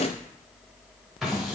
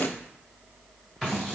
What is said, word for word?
(no speech)